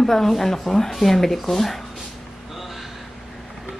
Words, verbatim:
Ba ang ano ko, pinamili ko.